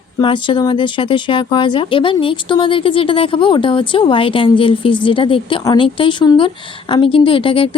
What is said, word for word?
মাছটা তোমাদের সাথে শেয়ার করা যাক। এবার নেক্সট তোমাদেরকে যেটা দেখাবো ওটা হচ্ছে হোয়াইট অ্যাঞ্জেল ফিশ, যেটা দেখতে অনেকটাই সুন্দর। আমি কিন্তু এটাকে একটা